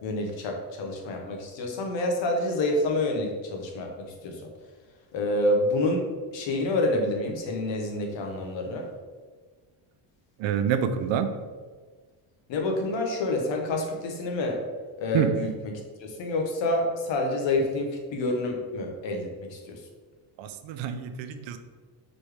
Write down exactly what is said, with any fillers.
yönelik çalışma yapmak istiyorsan veya sadece zayıflama yönelik çalışma yapmak istiyorsan. Ee, bunun şeyini öğrenebilir miyim? Senin nezdindeki anlamlarını. Ee, ne bakımdan? Ne bakımdan şöyle, sen kas kütlesini mi e, büyütmek istiyorsun yoksa sadece zayıflayayım fit bir görünüm mü elde etmek istiyorsun? Aslında ben yeterince